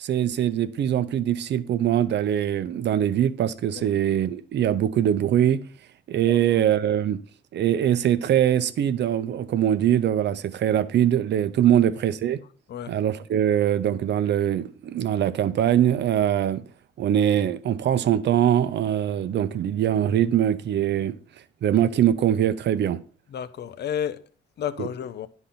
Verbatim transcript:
C'est, c'est de plus en plus difficile pour moi d'aller dans les villes parce que c'est, il y a beaucoup de bruit et, euh, et, et c'est très speed, hein, comme on dit. Donc voilà, c'est très rapide. Les- tout le monde est pressé. Ouais. Alors que donc dans le, dans la campagne, euh, on est, on prend son temps. Euh, donc il y a un rythme qui est vraiment qui me convient très bien. D'accord. Et d'accord, je vois.